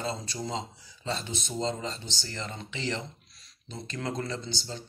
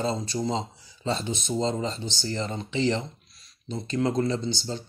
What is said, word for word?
راهو نتوما لاحظوا الصور ولاحظوا السياره نقيه. دونك كما قلنا بالنسبه